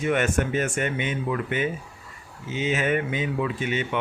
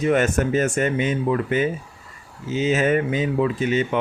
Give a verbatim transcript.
जो S M P S है main board पे, ये है मेन बोर्ड के लिए